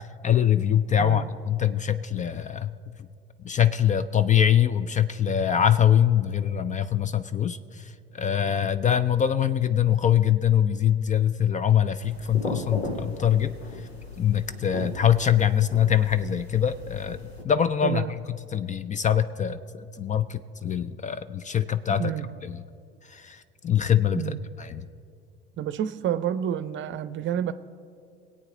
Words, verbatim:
قال الريفيو بتاعه عن المنتج بشكل بشكل طبيعي وبشكل عفوي من غير ما ياخد مثلا فلوس. آه، ده الموضوع ده مهم جدا وقوي جدا وبيزيد زيادة العملاء فيك، فانت اصلا تبقى متارجت انك ت- تحاول تشجع الناس انها تعمل حاجه زي كده. آه، ده برضو نوع من انواع مم. الخطط اللي بي- بيساعدك ت- ت- تماركت لل- آه، للشركه بتاعتك او مم. لل- للخدمه اللي بتقدمها يعني. انا بشوف برضو ان بجانب